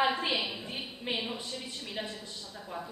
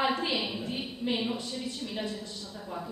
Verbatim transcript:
altri enti meno sedicimila centosessantaquattro.